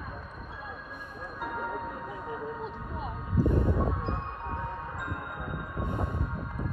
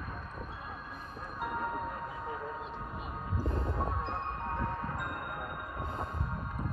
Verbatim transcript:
(no speech)